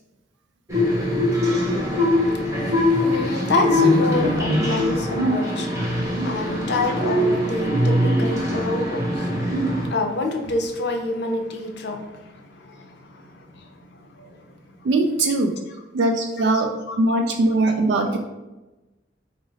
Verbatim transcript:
That's where lies so much. I'm tired of the typical uh, want to destroy humanity trope. Me too. That's felt much more about the